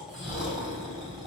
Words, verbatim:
(no speech)